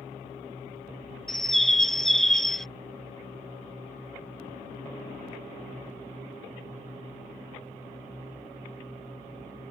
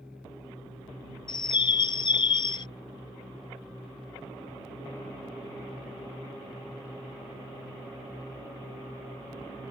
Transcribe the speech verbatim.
(no speech)